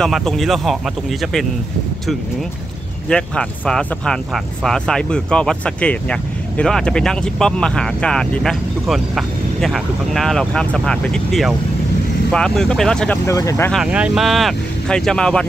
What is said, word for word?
เรามาตรงนี้เราเหาะมาตรงนี้จะเป็นถึงแยกผ่านฟ้าสะพานผ่านฟ้าซ้ายมือก็วัดสะเกษไงเดี๋ยวเราอาจจะไปนั่งที่ป้อมมหาการดีไหมทุกคนไปเนี่ยหาอยู่ข้างหน้าเราข้ามสะพานไปนิดเดียวขวามือก็เป็นราชดำเนินเห็นไหมหาง่ายมากใครจะมาวัน